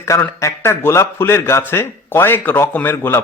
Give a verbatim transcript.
কারণ একটা গোলাপ ফুলের গাছে কয়েক রকমের গোলাপ